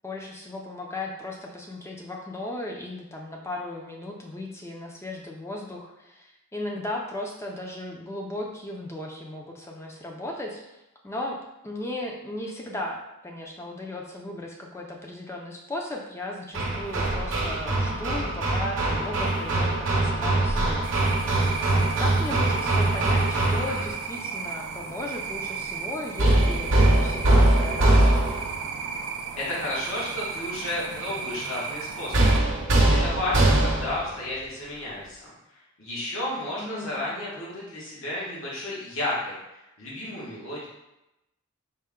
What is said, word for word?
Больше всего помогает просто посмотреть в окно или там на пару минут выйти на свежий воздух. Иногда просто даже глубокие вдохи могут со мной сработать, но мне не всегда, конечно, удается выбрать какой-то определенный способ. Я зачастую просто жду, пока тревога придет ко мне сама по себе. Как мне лучше всего понять, что действительно поможет лучше всего, если эта ситуация разная? Это хорошо, что ты уже пробуешь разные способы. Это важно, когда обстоятельства меняются. Еще можно заранее выбрать для себя небольшой якорь, любимую мелодию